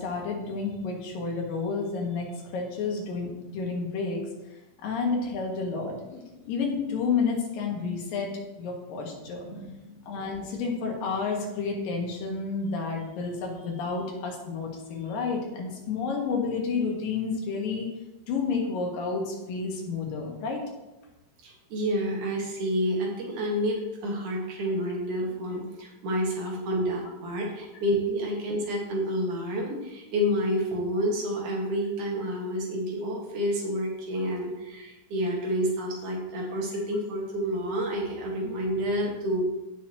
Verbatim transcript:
started doing quick shoulder rolls and neck stretches doing, during breaks, and it helped a lot. Even two minutes can reset your posture. And sitting for hours create tension that builds up without us noticing, right? And small mobility routines really do make workouts feel smoother, right? Yeah, I see. I think I need a heart reminder for myself on that part. Maybe I can set an alarm in my phone so every time I was in the office working and yeah, doing stuff like that or sitting for too long, I get a reminder to